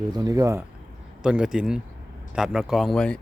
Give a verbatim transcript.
ดูตรงนี้ก็ต้นกฐินตัดมากองไว้